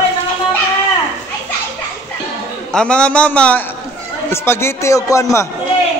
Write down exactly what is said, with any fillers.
Ang mga mama, spaghetti o kuan ma?